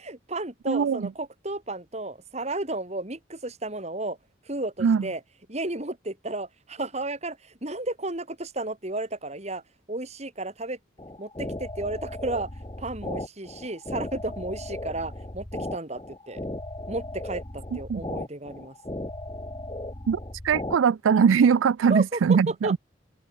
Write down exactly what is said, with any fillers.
パンと、その黒糖パンと皿うどんをミックスしたものを封を閉じて家に持って行ったら、母親から「なんでこんなことしたの？」って言われたから、「いや、美味しいから食べ、持ってきて」って言われたから、パンも美味しいし、皿うどんも美味しいから持ってきたんだって言って、持って帰ったっていう思い出があります。どっちか一個だったらね、よかったですけどね。